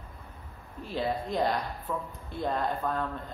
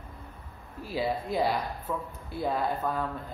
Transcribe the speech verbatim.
Yeah, yeah, from, yeah, if I am